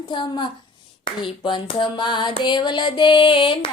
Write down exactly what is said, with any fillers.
પંથમાં ઈ પંથમાં Deval દે